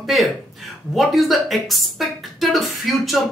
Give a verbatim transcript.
pair. What is the expected future